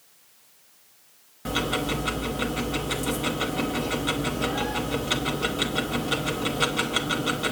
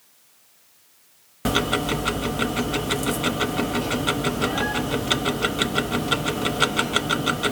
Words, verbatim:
(no speech)